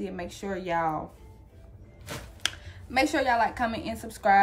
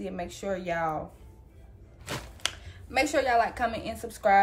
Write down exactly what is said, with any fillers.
Make sure y'all, make sure y'all like, comment, and subscribe.